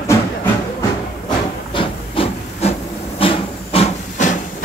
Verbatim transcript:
(no speech)